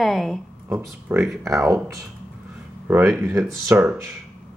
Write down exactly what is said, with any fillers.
Okay. Oops, break out. Right, you hit search.